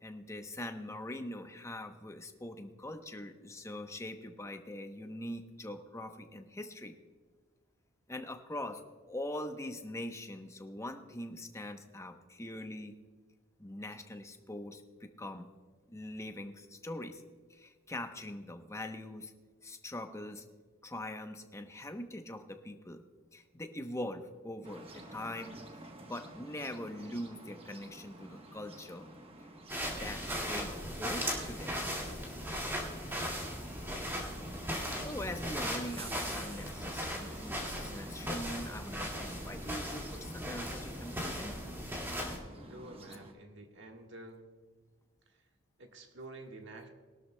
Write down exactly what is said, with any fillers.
And uh, San Marino have a sporting culture so shaped by their unique geography and history. And across all these nations, one theme stands out clearly: national sports become living stories, capturing the values, struggles, triumphs, and heritage of the people. They evolve over the time but never lose their connection to the culture that gave birth to them. So as we are running out of time, let's just conclude this session. I would like to invite you to put some conclusion. Sure, man. In the end, uh, exploring the nat-